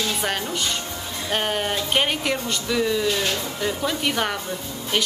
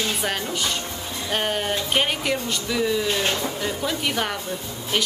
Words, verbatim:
uns anos, uh, quer em termos de uh, quantidade